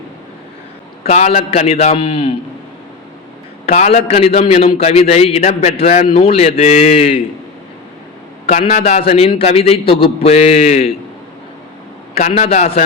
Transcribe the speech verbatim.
காலக்கணிதம். காலக்கணிதம் எனும் கவிதை இடம்பெற்ற நூல் எது? கண்ணதாசனின் கவிதை தொகுப்பு. கண்ணதாசன்